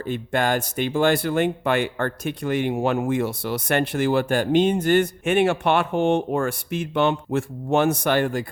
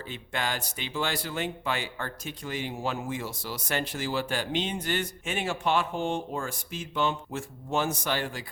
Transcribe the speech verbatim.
a bad stabilizer link by articulating one wheel. So essentially what that means is hitting a pothole or a speed bump with one side of the